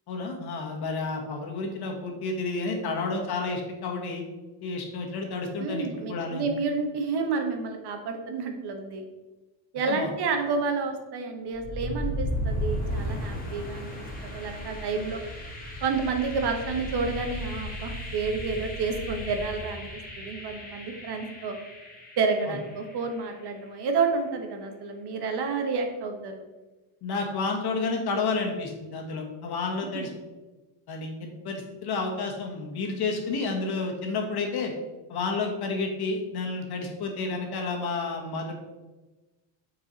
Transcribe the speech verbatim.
అవునా? ఆ! మరి ఆ పవర్ గురించి నాకు పూర్తిగా తెలీదు గానీ, తడవడం చాలా ఇష్టం కాబట్టి, ఇష్టం వచ్చినట్టు తడుస్తుంటాను హ్మ్. ఇప్పుడు కూడాను. మీకున్న ఇమ్యూనిటీయే మరి మిమ్మల్ని కాపాడుతున్నట్లుంది. అంటే మొ ఎలాంటి అనుభవాలు వస్తాయండి? అసలేమనిపిస్తది? చాలా హ్యాపీగా అనిపిస్తదా? లేకపోతే ఆ టైంలో కొంతమందికి వర్షాన్ని చూడగానే ఆ! అబ్బా! వేడిగా ఏదో చేసుకొని తినాలిరా అనిపిస్తది. ఇంకొంతమందికి ఫ్రెండ్స్‌తో అవును. తిరగడానికో, ఫోన్ మాట్లాడడమో ఏదోకటుంటది కదా! అసలు మీరెలా రియాక్ట్ అవుతారు? నాకు వాన చూడగానే తడవాలనిపిస్తుంది అందులో. ఆ వానలో హుహు. తడిసి అది ఎట్టి పరిస్థితిలో అవకాశం వీలు చేసుకొని, అందులో చిన్నప్పుడైతే వానలోకి పరిగెట్టి, దానిలో తడిసిపోతే వెనకాల మా మదర్